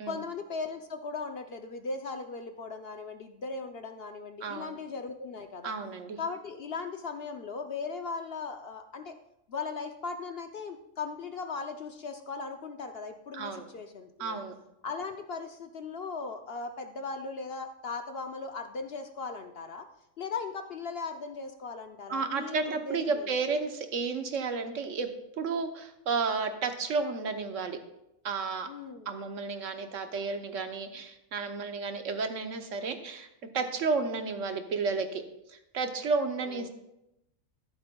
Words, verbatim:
హ్మ్. కొంతమంది పేరెంట్స్‌తో కూడా ఉండట్లేదు. విదేశాలకు వెళ్ళిపోవడం గానివ్వండి, ఇద్దరే ఉండడం గానివ్వండి, అవును. ఇలాంటివి జరుగుతున్నాయి కదా! అవునండి. కాబట్టి ఇలాంటి సమయంలో వేరే వాళ్ళ ఆహ్, అంటే వాళ్ళ లైఫ్ పార్ట్‌నర్‌నయితే కంప్లీట్‌గా వాళ్ళే చూజ్ చేసుకోవాలనుకుంటారు కదా! ఇప్పుడున్న అవును. సిట్యుయేషన్స్‌లో. అవును. అలాంటి పరిస్థితుల్లో ఆహ్, పెద్దవాళ్ళు లేదా తాత, బామ్మలు అర్థం చేసుకోవాలంటారా? లేదా ఇంకా పిల్లలే అర్థం ఆ! చేసుకోవాలంటారా? మీ అట్లాంటప్పుడు ఇగ ఉద్దేశ్యం ఏంటి? పేరెంట్స్ ఏం చేయాలంటే ఎప్పుడూ ఆహ్, టచ్‌లో ఉండనివ్వాలి. ఆహ్, హ్మ్. అమ్మమ్మల్ని గానీ, తాతయ్యల్ని గానీ, నానమ్మల్ని గానీ ఎవరినైనా సరే టచ్‌లో ఉండనివ్వాలి పిల్లలకి. టచ్‌లో ఉండనిస్ ఓహ్!